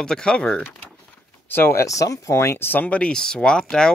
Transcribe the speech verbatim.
of the cover. So at some point, somebody swapped out